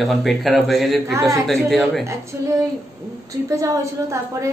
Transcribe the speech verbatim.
এখন পেট খারাপ হয়ে গেছে, প্রিকশন তো নিতে হবে। অ্যাকচুয়ালি ওই ট্রিপে যাওয়া হয়েছিল, তারপরে